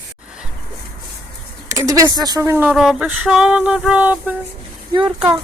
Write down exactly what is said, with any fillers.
Dwie staszowy no robię, що воно робить? Юрка.